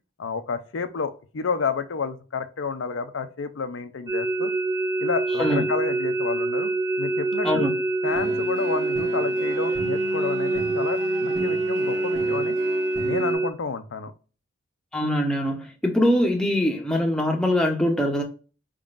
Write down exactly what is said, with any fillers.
ఆహ్, ఒక షేప్‌లో హీరో గాబట్టి వాళ్ళు కరెక్ట్‌గా ఉండాలి గాబట్టి, ఆ షేప్‌లో మెయింటైన్ జేస్తూ, ఇలా అవును. రకరకాలుగా చేసేవాళ్ళున్నారు. మీరు చెప్పినట్టు అవును. ఫ్యాన్స్ గూడా వాళ్ళని చూసి అలా చేయడం, నేర్చుకోవడం అనేది చాలా మంచి విషయం, గొప్ప విషయం అని నేను అనుకుంటూ ఉంటాను. అవునండి. అవును. ఇప్పుడు ఇది మనం నార్మల్‌గా అంటూ ఉంటారు గదా!